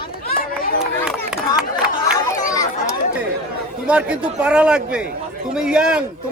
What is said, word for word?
তোমার কিন্তু পারা লাগবে, তুমি ইয়াং।